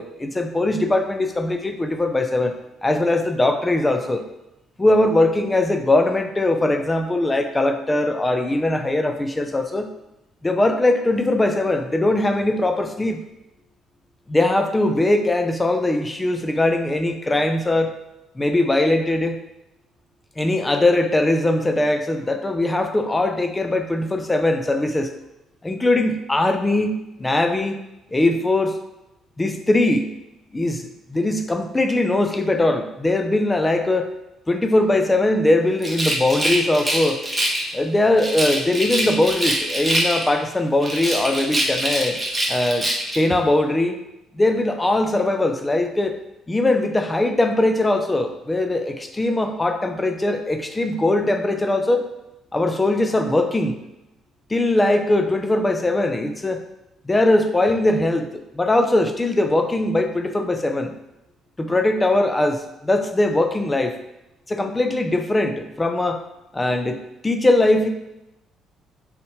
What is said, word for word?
It's a police department is completely twenty-four by seven, as well as the doctor is also. Whoever working as a government, uh, for example, like collector or even a higher officials also, they work like twenty-four by seven. They don't have any proper sleep. They have to wake and solve the issues regarding any crimes or maybe violated any other terrorism attacks. That we have to all take care by twenty-four seven services, including army, navy, air force. These three is there is completely no sleep at all. They have been like uh, twenty-four by seven. They will in the boundaries of uh, they are uh, they live in the boundaries in uh, Pakistan boundary or maybe Chennai, uh, China boundary. There will all survivals like uh, even with the high temperature also, where the extreme of hot temperature, extreme cold temperature also, our soldiers are working till like uh, twenty-four by seven. It's uh, they are uh, spoiling their health, but also still they're working by twenty-four by seven to protect our us. That's their working life. It's a completely different from a and teacher life.